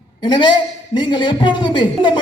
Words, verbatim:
எனவே நீங்கள் எப்பொழுதுமே